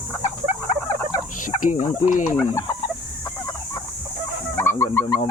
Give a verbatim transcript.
Si King ang Queen. Maganda mga